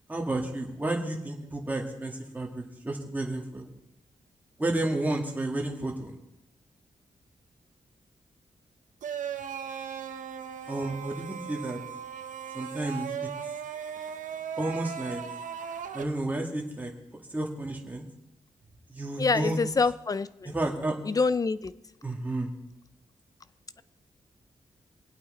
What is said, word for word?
How about you? Why do you think people buy expensive fabrics just to wear them for wear them once for a wedding photo? Um, I would even say that sometimes it's almost like I don't know. Why I say it's like self punishment. You Yeah, it's a don't. self In punishment. fact, uh, You don't need it. mhm.